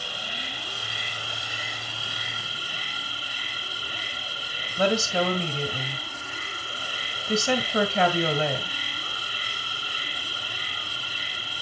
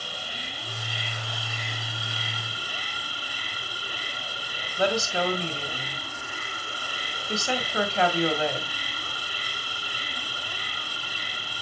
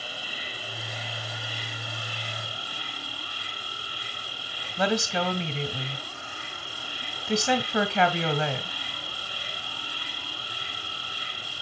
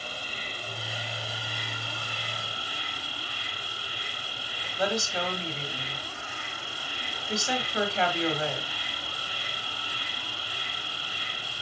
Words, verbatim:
Let us go immediately. They sent for a cabriolet.